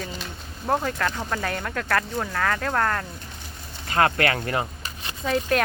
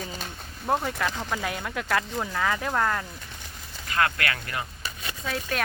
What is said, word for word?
เป็นบ่ค่อยกัดเฮาปานใดมันก็กัดอยู่นะแต่ว่าทาแป้งพี่น้องใส่แป้ง